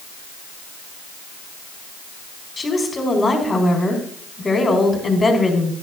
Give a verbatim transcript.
She was still alive, however, very old and bedridden.